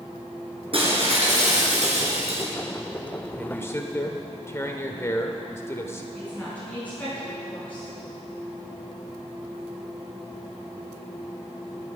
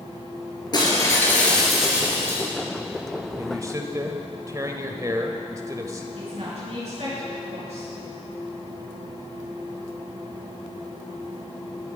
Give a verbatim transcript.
When you sit there tearing your hair instead of... It's not to be expected, of course.